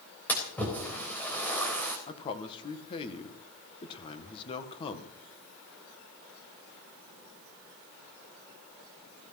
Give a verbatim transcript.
I promise to repay you. The time has now come.